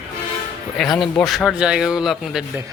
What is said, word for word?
এখানে বসার জায়গাগুলো আপনাদের দেখা